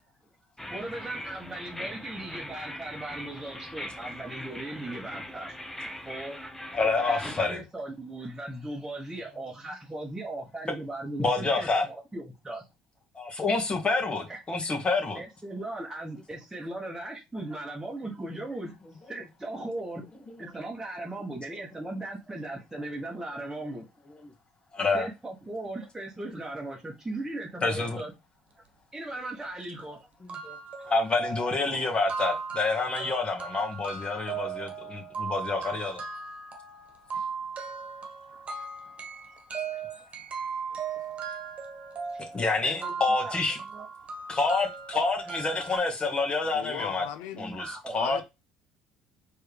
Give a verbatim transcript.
برو بزن اولین باری که لیگ برتر برگزار شد، اولین دوره لیگ برتر. خب آره آفرین سال بود و دو بازی آخر بازی آخری که برگزار بازی آخر افتاد. اون سوپر بود. اون سوپر بود. استقلال از استقلال رشت بود، ملوان بود، کجا بود؟ تا خورد. استقلال قهرمان بود. یعنی استقلال دست به دست نمیزد قهرمان بود. آره. تا خورد فیسبوک قهرمان شد. چجوری اتفاق افتاد؟ اینو برای من تحلیل کن. اولین دوره لیگ برتر. دقیقاً من یادمه. من اون بازی‌ها رو یا بازی بازی آخر یادم. یعنی آتیش کارد کارد میزدی خونه استقلالی‌ها در نمیومد اون روز. کارد